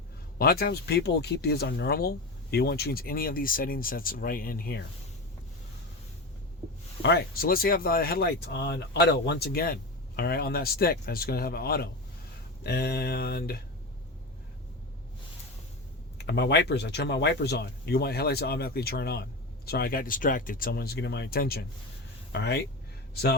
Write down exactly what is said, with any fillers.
A lot of times people will keep these on normal. You won't change any of these settings that's right in here. All right, so let's say you have the headlights on auto once again. All right, on that stick, that's going to have an auto. And on my wipers, I turn my wipers on. You want headlights to automatically turn on. Sorry, I got distracted. Someone's getting my attention. All right, so